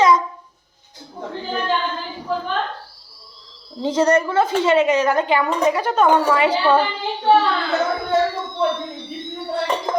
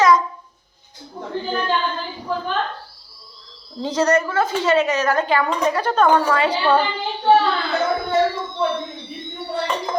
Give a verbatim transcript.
নিজেদের গুলো ফ্রিজে রেখেছে, তাহলে কেমন দেখেছো তো আমার মায়ের